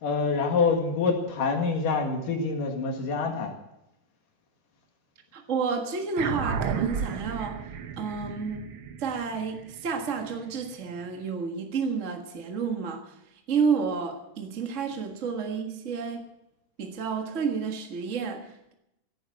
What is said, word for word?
呃，然后你给我谈一下你最近的什么时间安排？我最近的话，可能想要，嗯，在下下周之前有一定的结论嘛，因为我已经开始做了一些比较特别的实验，